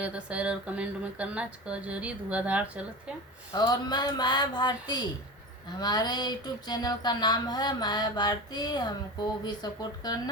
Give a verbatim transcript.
तो शेयर और कमेंट में करना। कजरी धुआंधार चलत है। और मैं माया भारती, हमारे यूट्यूब चैनल का नाम है माया भारती, हमको भी सपोर्ट करना।